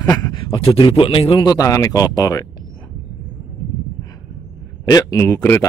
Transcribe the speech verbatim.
Ojo dilebok ning rung to tangane kotor. Ayo nunggu kereta.